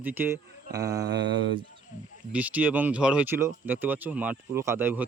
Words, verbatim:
দিকে বৃষ্টি এবং ঝড় হয়েছিল, দেখতে পাচ্ছ মাঠ পুরো কাদায় ভর্তি।